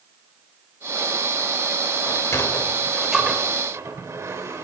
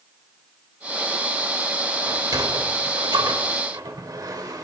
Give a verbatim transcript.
(no speech)